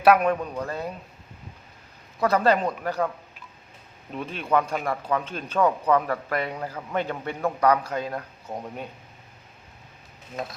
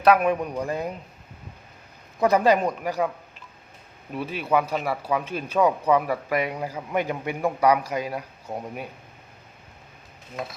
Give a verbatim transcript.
ตั้งไว้บนหัวแรงก็ทำได้หมดนะครับดูที่ความถนัดความชื่นชอบความดัดแปลงนะครับไม่จำเป็นต้องตามใครนะของแบบนี้นะครับ